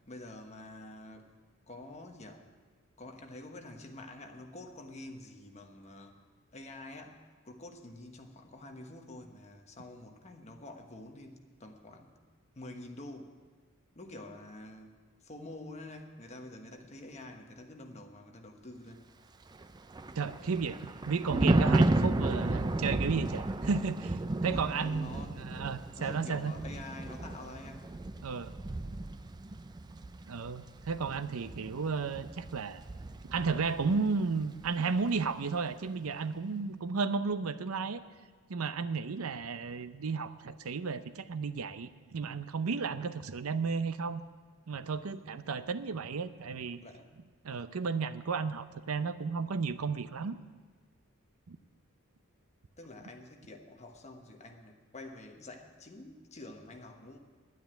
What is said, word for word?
Bây giờ mà có gì ạ? Có, em thấy có cái thằng trên mạng ạ, nó code con game gì bằng a i á, nó code gì trong khoảng có hai mươi phút thôi mà sau một ngày nó gọi vốn lên tầm khoảng mười nghìn đô. Nó kiểu là FOMO đấy này, người ta bây giờ người ta cứ thấy a i người ta cứ đâm đầu vào người ta đầu tư lên. Trời, khiếp vậy, biết con game có hai mươi phút mà chơi kiểu gì trời. Thấy còn anh à, sao nó sao thế? a i nó tạo ra em. Ờ. Ờ, thế còn anh thì kiểu uh, chắc là anh thật ra cũng anh ham muốn đi học vậy thôi à, chứ bây giờ anh cũng cũng hơi mông lung về tương lai ấy. Nhưng mà anh nghĩ là đi học thạc sĩ về thì chắc anh đi dạy, nhưng mà anh không biết là anh có thực sự đam mê hay không. Nhưng mà thôi cứ tạm thời tính như vậy ấy, tại vì uh, cái bên ngành của anh học thực ra nó cũng không có nhiều công việc lắm. Tức là anh sẽ kiểu học xong rồi anh quay về dạy chính trường anh học đúng không?